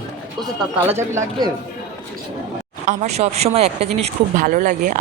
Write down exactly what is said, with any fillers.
তালা চাবি লাগবে। আমার সব সময় একটা জিনিস খুব ভালো লাগে,